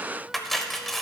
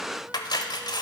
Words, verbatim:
(no speech)